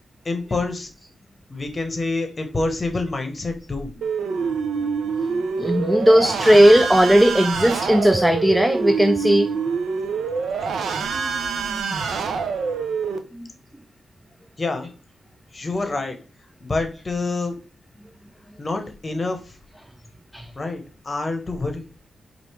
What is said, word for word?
impulse, we can say impossible mindset too. Mhm. Those trail already exist in society, right? We can see. Yeah, you are right, but uh, not enough, right? Are to worry.